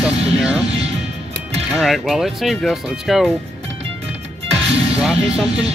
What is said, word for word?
something there. Alright, well, it saved us. Let's go. Drop me something.